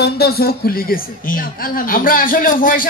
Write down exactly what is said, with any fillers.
দ্বন্দ্ব চোখ খুলি গেছে। আমরা আসলে পয়সা